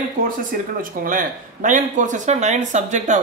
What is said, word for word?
Courses இருக்குன்னு வச்சுக்கோங்களேன். Nine கோர்சஸ்னா nine சப்ஜெக்டா